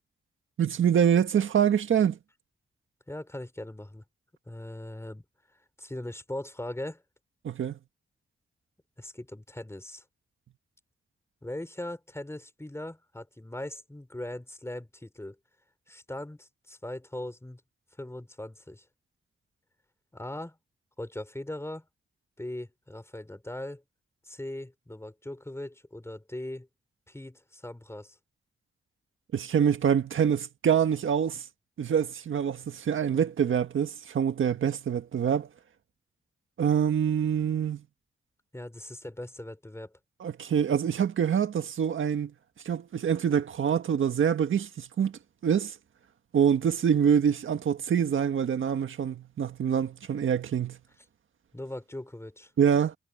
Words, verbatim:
Willst du mir deine letzte Frage stellen? Ja, kann ich gerne machen. Ähm, jetzt wieder eine Sportfrage. Okay. Es geht um Tennis. Welcher Tennisspieler hat die meisten Grand Slam-Titel? Stand zweitausendfünfundzwanzig. A. Roger Federer, B. Rafael Nadal, C. Novak Djokovic oder D. Pete Sampras. Ich kenne mich beim Tennis gar nicht aus. Ich weiß nicht mal, was das für ein Wettbewerb ist. Ich vermute, der beste Wettbewerb. Ähm, Ja, das ist der beste Wettbewerb. okay, also ich habe gehört, dass so ein, ich glaube, ich entweder Kroate oder Serbe richtig gut ist. Und deswegen würde ich Antwort C sagen, weil der Name schon nach dem Land schon eher klingt. Novak Djokovic. Ja.